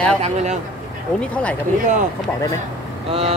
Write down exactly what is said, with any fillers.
แล้วตังค์ไปแล้วโอ้นี่เท่าไหร่ครับพี่เขาบอกได้ไหม